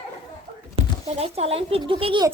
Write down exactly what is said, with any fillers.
Guys চলেন ঠিক ঢুকে গিয়েছে।